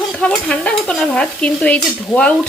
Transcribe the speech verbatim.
খাবো ঠান্ডা হতো না ভাত, কিন্তু এই যে ধোয়া উঠছে